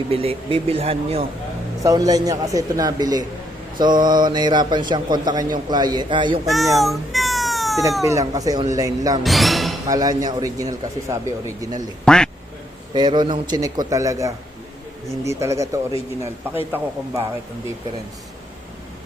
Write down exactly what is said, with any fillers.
bibili, bibilhan nyo. Sa online niya kasi ito nabili. So, nahirapan siyang kontakan yung client, ah, yung kanyang oh, no! pinagbilang kasi online lang. Kala niya original kasi sabi original eh. Pero nung chinek ko talaga, hindi talaga to original. Pakita ko kung bakit ang difference.